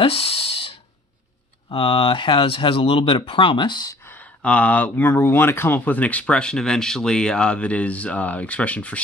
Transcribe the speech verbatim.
This uh, has, has a little bit of promise. Uh, remember, we want to come up with an expression eventually uh, that is uh, expression for